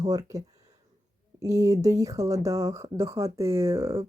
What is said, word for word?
горки. І доїхала до, до хати